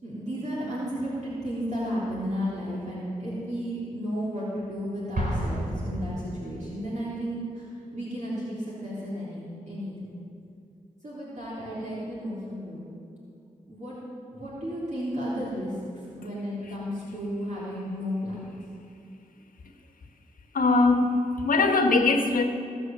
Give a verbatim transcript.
These are unscripted things that happen in our life, and if we know what to do with ourselves in that situation, then I think we can achieve success in any anything. So with that, I'd like to know from you, what what do you think are the risks when it comes to having no plans? Um, one of the biggest risks